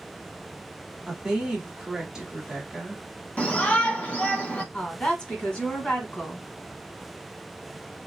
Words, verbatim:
A babe, corrected Rebecca. Ah, that's because you're a radical.